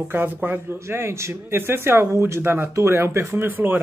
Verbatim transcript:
No caso, quase... Gente, Essential Wood da Natura é um perfume floral.